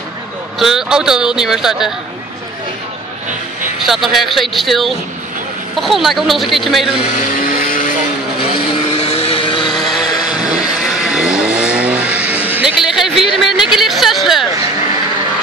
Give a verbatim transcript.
De auto wil niet meer starten. Er staat nog ergens eentje stil. Van god, laat ik ook nog eens een keertje meedoen. Nicky ligt geen vierde meer, Nicky ligt zesde.